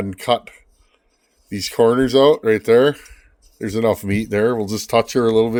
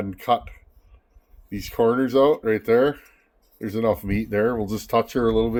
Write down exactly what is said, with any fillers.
and cut these corners out right there. There's enough meat there. We'll just touch her a little bit.